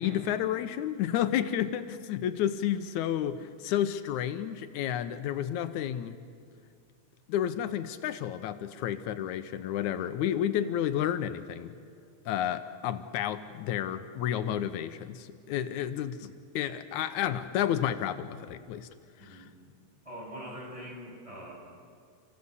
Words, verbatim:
federation. Like it just seems so so strange, and there was nothing there was nothing special about this trade federation or whatever. We we didn't really learn anything uh, about their real motivations. It, it, it, it, I, I don't know. That was my problem with it, at least. Oh, and one other thing, uh,